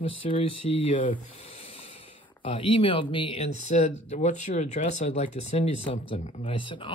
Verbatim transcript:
in the series. He uh, uh, emailed me and said, what's your address? I'd like to send you something. And I said, oh.